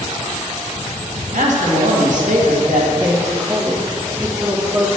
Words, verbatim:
Ask the Maloney State was dedicated to Cole. He told